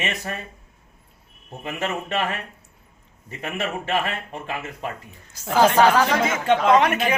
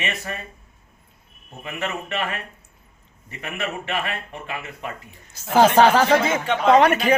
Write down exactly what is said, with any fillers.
देश है, भूपेंद्र हुड्डा है, दीपेंद्र हुड्डा है और कांग्रेस पार्टी है।